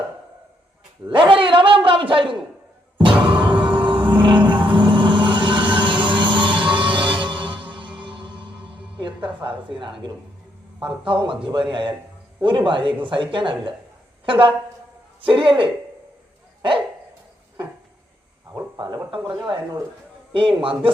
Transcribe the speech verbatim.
ലഹരി രമയം പ്രാപിച്ചായിരുന്നു. എത്ര സാഹസികനാണെങ്കിലും ഭർത്താവ് മദ്യപാനിയായാൽ ഒരു ഭാര്യയ്ക്കും സഹിക്കാനാവില്ല. എന്താ ശരിയല്ലേ? ഏ അവൾ പലവട്ടം പറഞ്ഞതാ എന്നോട് ഈ മദ്യ